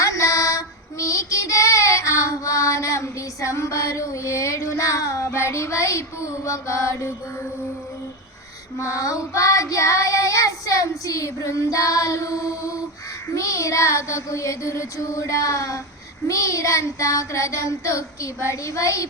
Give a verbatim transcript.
మీకిదే ఆహ్వానం డిసెంబరు ఏడున బడివైపు ఒక అడుగు. మా ఉపాధ్యాయ ఎస్ఎంసి బృందాలు మీరాకకు ఎదురు చూడా, మీరంతా క్రదం తొక్కి బడివైపు